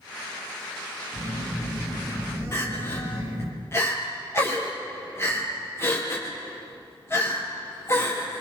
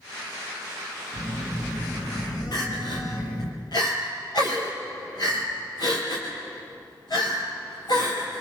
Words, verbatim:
(no speech)